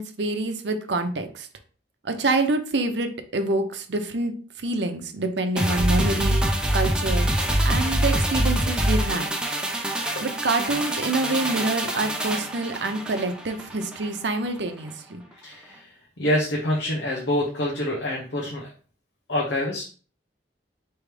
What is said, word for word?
varies with context. A childhood favorite evokes different feelings depending on memory, culture, and the experiences we had. But cartoons, in a way, mirror our personal and collective history simultaneously. Yes, they function as both cultural and personal archives.